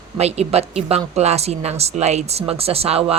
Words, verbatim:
May iba't ibang klase ng slides. Magsasawa